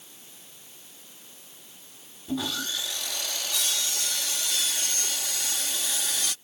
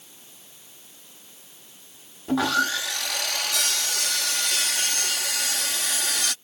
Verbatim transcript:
(no speech)